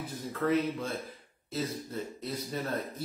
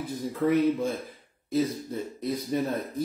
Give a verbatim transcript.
peaches and cream, but it's it's been a